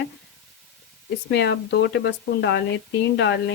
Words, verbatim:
इसमें आप दो टेबलस्पून डालें, तीन डालें।